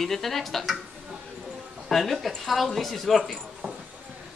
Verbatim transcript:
See you the next time. And look at how this is working.